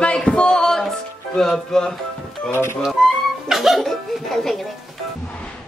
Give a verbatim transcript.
Make fort!